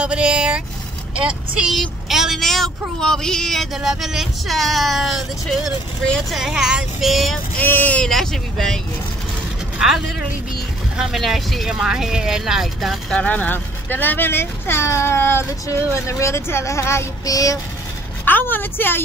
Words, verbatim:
over there. Team L and L crew over here. The Love and Lit Show. The True, the Real to How It Feels. Hey, that should be banging. I literally be humming that shit in my head at night. Dun, dun, dun, dun. The Love and Lit Show. The True and the Real to Tell It How You Feel. I want to tell you.